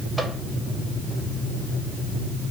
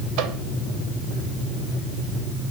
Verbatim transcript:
(no speech)